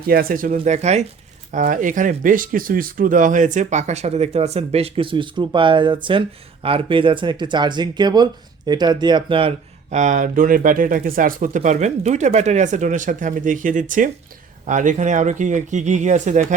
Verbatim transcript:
কি আছে চলুন দেখাই। এখানে বেশ কিছু স্ক্রু দেওয়া হয়েছে পাখার সাথে, দেখতে পাচ্ছেন বেশ কিছু স্ক্রু পাওয়া যাচ্ছেন আর পেয়ে যাচ্ছেন একটি চার্জিং কেবল। এটা দিয়ে আপনার ড্রোনের ব্যাটারিটাকে চার্জ করতে পারবেন। দুইটা ব্যাটারি আছে ড্রোনের সাথে, আমি দেখিয়ে দিচ্ছি। আর এখানে আরও কি কী কী আছে দেখাই।